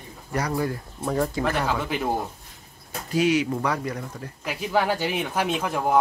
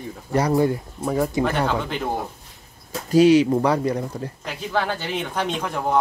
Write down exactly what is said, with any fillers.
ย่างเลยดิมันก็กินข้าวก่อนไปดูที่หมู่บ้านมีอะไรบ้างตอนนี้แต่คิดว่าน่าจะมีถ้ามีเขาจะวอ